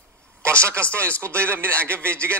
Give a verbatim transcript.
qorshe kasta isku dayda mid aan ka feejigan